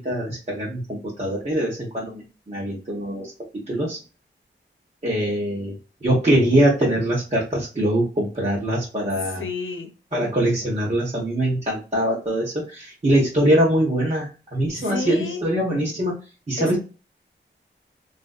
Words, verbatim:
descargar mi computadora y de vez en cuando me, me aviento nuevos capítulos. Eh, yo quería tener las cartas Glow, comprarlas para, sí. para coleccionarlas. A mí me encantaba todo eso. Y la historia era muy buena. A mí se me sí. hacía la historia buenísima. Y sabes,